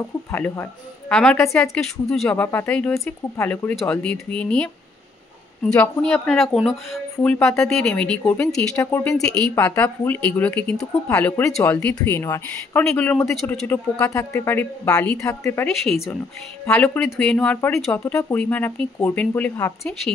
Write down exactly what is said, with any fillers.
খুব ভালো হয়। আমার কাছে আজকে শুধু জবা পাতাই রয়েছে। খুব ভালো করে জল দিয়ে ধুয়ে নিয়ে যখনই আপনারা কোনো ফুল পাতা দিয়ে রেমেডি করবেন, চেষ্টা করবেন যে এই পাতা ফুল এগুলোকে কিন্তু খুব ভালো করে জল দিয়ে ধুয়ে নেওয়ার, কারণ এগুলোর মধ্যে ছোট ছোট পোকা থাকতে পারে, বালি থাকতে পারে, সেই জন্য ভালো করে ধুয়ে নেওয়ার পরে যতটা পরিমাণ আপনি করবেন বলে ভাবছেন সেই